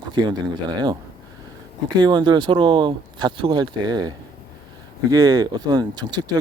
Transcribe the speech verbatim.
국회의원 되는 거잖아요. 국회의원들 서로 다투고 할 때 그게 어떤 정책적